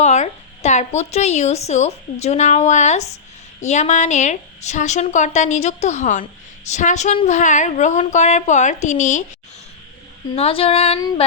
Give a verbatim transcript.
পর তার পুত্র ইউসুফ জুনাওয়াস ইয়ামানের শাসনকর্তা নিযুক্ত হন। শাসনভার গ্রহণ করার পর তিনি নজরান